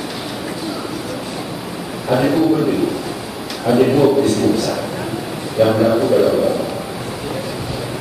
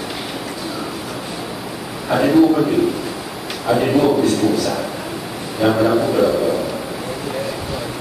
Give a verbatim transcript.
Ada dua benda, ada dua peristiwa besar yang berlaku pada